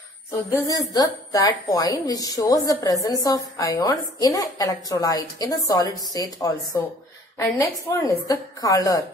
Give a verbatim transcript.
So this is the third point which shows the presence of ions in an electrolyte in a solid state also. And next one is the color.